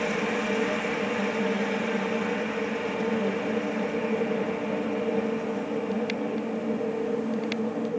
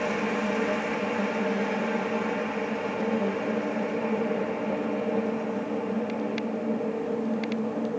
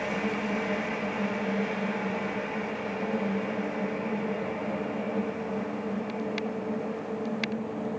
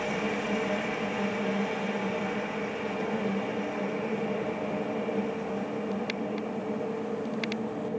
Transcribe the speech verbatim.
(no speech)